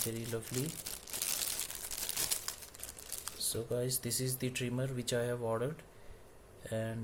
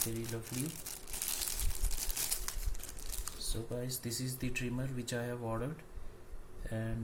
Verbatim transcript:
very lovely. So guys, this is the trimmer which I have ordered, and